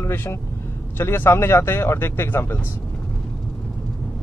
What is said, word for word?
Acceleration. चलिए सामने जाते हैं और देखते हैं एग्जांपल्स।